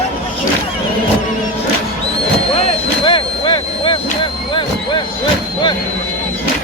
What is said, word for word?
Where, where, where, where, where, where, where, where?